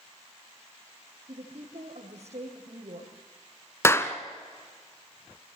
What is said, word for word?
To the people of the state of New York.